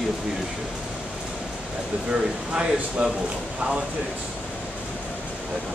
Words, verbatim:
of leadership at the very highest level of politics, at the